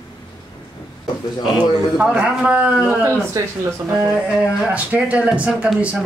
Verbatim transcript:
और हम state election commission